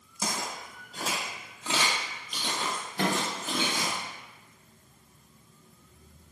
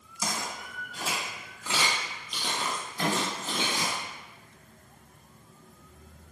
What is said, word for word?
(no speech)